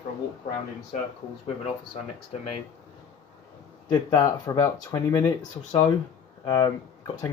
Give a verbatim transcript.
for a walk around in circles with an officer next to me. Did that for about twenty minutes or so. Um, got taken